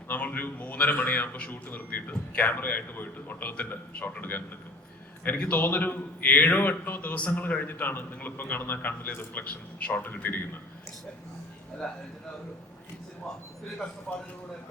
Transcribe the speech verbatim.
നമ്മളൊരു മൂന്നര മണിയാകുമ്പോൾ ഷൂട്ട് നിർത്തിയിട്ട് ക്യാമറയായിട്ട് പോയിട്ട് ഒട്ടകത്തിന്റെ ഷോട്ട് എടുക്കാൻ നിൽക്കും. എനിക്ക് തോന്നുന്നൊരു ഏഴോ എട്ടോ ദിവസങ്ങൾ കഴിഞ്ഞിട്ടാണ് നിങ്ങളിപ്പോ കാണുന്ന കണ്ണിലെ റിഫ്ലക്ഷൻ ഷോട്ട് കിട്ടിയിരിക്കുന്നത്.